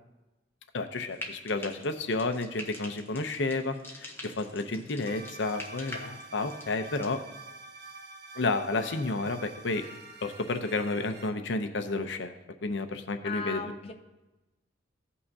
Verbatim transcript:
Allora c'è certo, spiego la situazione, gente che non si conosceva, gli ho fatto la gentilezza, poi là, fa: "Okay", però la la signora perché poi ho scoperto che era una anche una vicina di casa dello chef, quindi una persona che lui Ah, vede oka